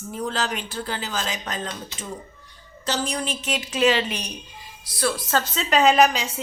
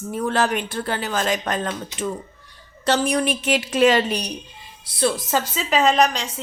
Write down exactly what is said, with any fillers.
New love enter करने वाला है pile number two. Communicate clearly. सो सबसे पहला मैसेज